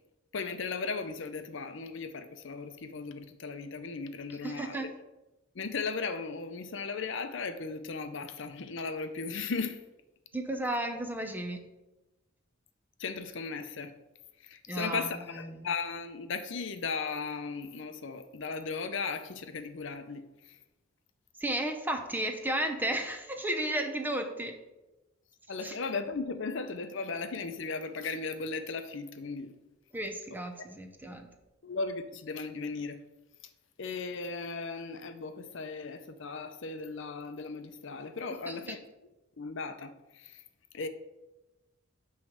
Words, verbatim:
Poi mentre lavoravo mi sono detto, ma non voglio fare questo lavoro schifoso per tutta la vita, quindi mi prenderò una laurea. Mentre lavoravo mi sono laureata e poi ho detto no, basta, non lavoro più. Che cosa, cosa facevi? Centro scommesse. Sono Ah, passata bello. da, da chi da, non lo so, dalla droga a chi cerca di curarli. Sì, e infatti, effettivamente li ricerchi tutti. Alla fine, vabbè, poi ci ho pensato e ho detto, vabbè, alla fine mi serviva per pagarmi le bollette e l'affitto, quindi Questi cazzi, sì, effettivamente. loro che decidevano di venire. E, eh, boh, questa è, è stata la storia della, della magistrale, però alla fine sono andata. E